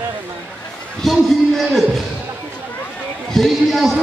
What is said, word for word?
Zo zie je het.